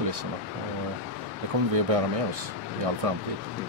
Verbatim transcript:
poliserna. Och det kommer vi att bära med oss i all framtid.